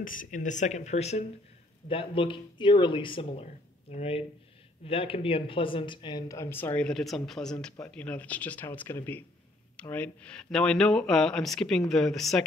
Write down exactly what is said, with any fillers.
in the second person that look eerily similar, all right? That can be unpleasant, and I'm sorry that it's unpleasant, but, you know, that's just how it's going to be, all right? Now, I know uh, I'm skipping the, the second